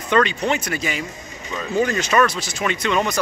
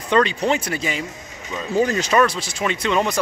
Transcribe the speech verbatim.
thirty points in a game, right. more than your starters, which is twenty-two, and almost